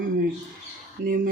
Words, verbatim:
Amen.